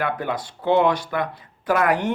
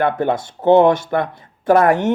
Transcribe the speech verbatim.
tá pelas costas, traindo